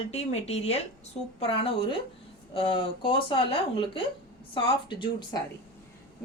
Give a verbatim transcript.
Quality material, சூப்பரான ஒரு கோசால உங்களுக்கு சாஃப்ட் ஜூட் சாரி.